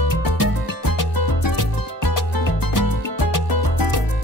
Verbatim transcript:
(no speech)